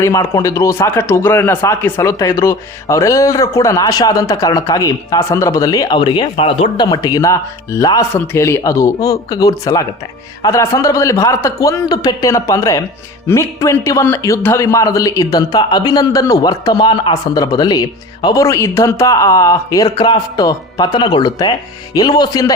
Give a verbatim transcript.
ಮಾಡಿಕೊಂಡಿದ್ರು, ಸಾಕಷ್ಟು ಉಗ್ರರನ್ನ ಸಾಕಿ ಸಲುತ್ತಾ ಇದ್ರು. ಅವರೆಲ್ಲರೂ ಕೂಡ ನಾಶ ಆದಂಥ ಕಾರಣಕ್ಕಾಗಿ ಆ ಸಂದರ್ಭದಲ್ಲಿ ಅವರಿಗೆ ಬಹಳ ದೊಡ್ಡ ಮಟ್ಟಿಗಿನ ಲಾಸ್ ಅಂತ ಹೇಳಿ ಅದು ಗುರುತಿಸಲಾಗುತ್ತೆ. ಆದರೆ ಆ ಸಂದರ್ಭದಲ್ಲಿ ಭಾರತಕ್ಕೆ ಒಂದು ಪೆಟ್ಟೇನಪ್ಪ ಅಂದರೆ ಮಿಗ್ ಟ್ವೆಂಟಿ ಒನ್ ಯುದ್ಧ ವಿಮಾನದಲ್ಲಿ ಇದ್ದಂಥ ಅಭಿನಂದನ್ ವರ್ತಮಾನ್ ಆ ಸಂದರ್ಭದಲ್ಲಿ ಅವರು ಇದ್ದಂಥ ಆ ಏರ್ಕ್ರಾಫ್ಟ್ ಪತನಗೊಳ್ಳುತ್ತೆ. L O ಸಿಯಿಂದ